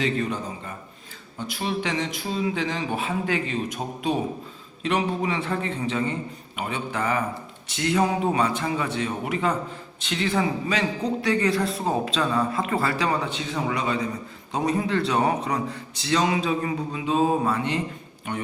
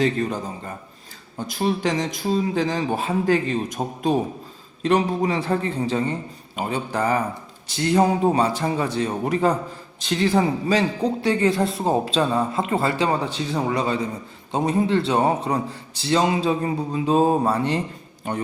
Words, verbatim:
기후라던가 어, 추울 때는 추운 데는 뭐 한대기후, 적도 이런 부분은 살기 굉장히 어렵다. 지형도 마찬가지예요. 우리가 지리산 맨 꼭대기에 살 수가 없잖아. 학교 갈 때마다 지리산 올라가야 되면 너무 힘들죠. 그런 지형적인 부분도 많이